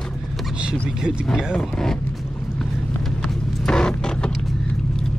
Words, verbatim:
should be good to go.